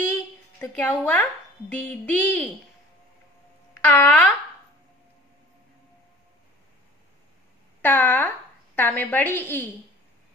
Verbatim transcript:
तो क्या हुआ दीदी। आ ता ता में बड़ी ई,